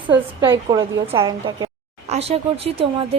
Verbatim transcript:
Subscribe করে দিও চ্যানেলটাকে। আশা করছি তোমাদের